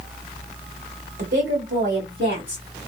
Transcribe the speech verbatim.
The bigger boy advanced